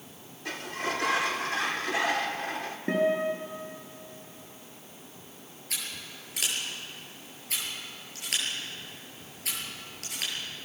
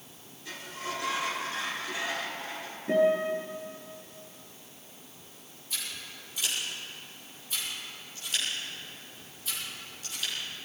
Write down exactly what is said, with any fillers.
(no speech)